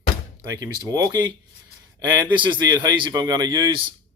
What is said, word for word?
Thank you, Mister Milwaukee. And this is the adhesive I'm going to use.